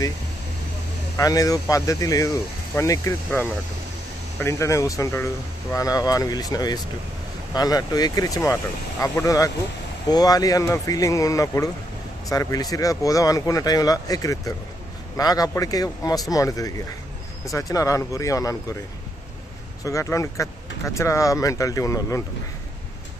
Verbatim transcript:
అనేది పద్ధతి లేదు, వాడిని ఎక్కిరిస్తారు అన్నట్టు. వాడు ఇంట్లోనే కూర్చుంటాడు, వాన వాని పిలిచిన వేస్ట్ అన్నట్టు ఎక్కిరించి మాట్లాడు. అప్పుడు నాకు పోవాలి అన్న ఫీలింగ్ ఉన్నప్పుడు సరే పిలిచిరు కదా పోదాం అనుకున్న టైంలో ఎక్కిరిస్తారు. నాకు అప్పటికే మస్తు మండుతుంది. ఇక సచిన రానుకోరు ఏమన్నా అనుకోరు. సో అట్లాంటి కచ్చరా మెంటాలిటీ ఉన్న వాళ్ళు ఉంటారు.